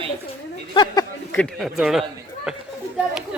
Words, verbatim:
ਕਿੰਨਾ ਸੋਹਣਾ